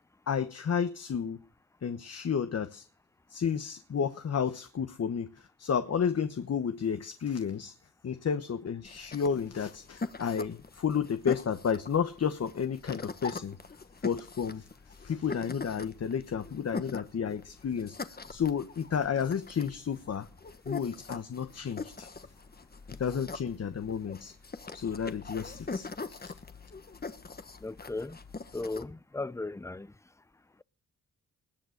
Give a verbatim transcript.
I try to ensure that things work out good for me. So I'm always going to go with the experience in terms of ensuring that I follow the best advice, not just from any kind of person, but from people that I know that are intellectual, people that I know that they are experienced. So it ha- has it changed so far? No, it has not changed. It doesn't change at the moment. So that is just it. Okay, so that's very nice.